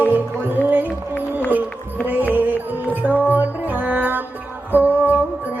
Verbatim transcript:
คนเล็กเรกโซนรามโค้ง